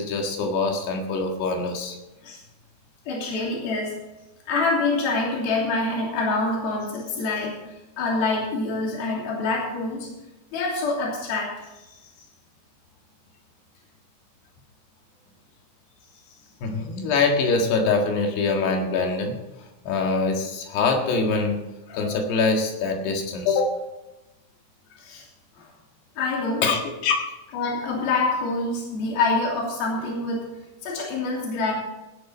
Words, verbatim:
is just so vast and full of wonders. It really is. I have been trying to get my head around the concepts like uh, light years and uh, black holes. They are so abstract. Mhm. Light years were definitely a mind blender. Uh, it's hard to even conceptualize that distance. I know. And a black holes, the idea of something with such an immense gravity.